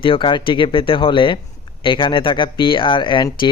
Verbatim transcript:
দ্বিতীয় কার্ডটিকে পেতে হলে এখানে থাকা পি আর এন টি